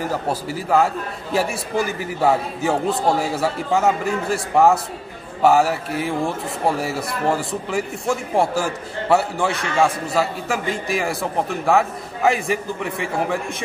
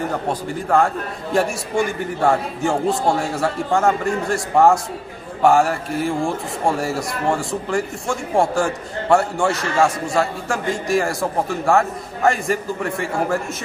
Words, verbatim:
a possibilidade e a disponibilidade de alguns colegas aqui para abrirmos espaço para que outros colegas fora suplentes, que for importante para que nós chegássemos aqui, também tenha essa oportunidade, a exemplo do prefeito Romero,